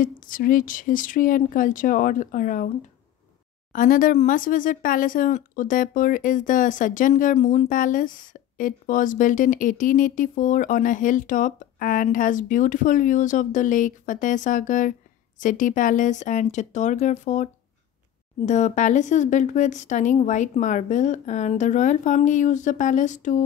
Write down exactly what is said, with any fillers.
its rich history and culture all around. Another must-visit palace in Udaipur is the Sajjangarh Moon Palace. It was built in eighteen eighty-four on a hilltop and has beautiful views of the lake Fateh Sagar, City Palace and Chittorgarh Fort. The palace is built with stunning white marble, and the royal family used the palace to